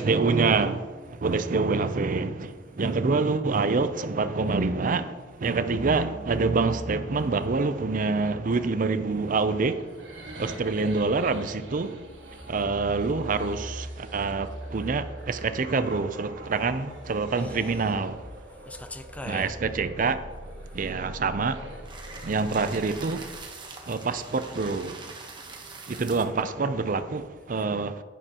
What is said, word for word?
S D U-nya buat S D U W H V. Yang kedua lu I E L T S empat koma lima. Yang ketiga ada bank statement bahwa lu punya duit lima ribu A U D Australian dollar. Habis itu uh, lu harus uh, punya S K C K bro, surat keterangan catatan kriminal. S K C K ya? Nah S K C K ya sama. Yang terakhir itu uh, paspor bro. Itu doang, paspor berlaku uh,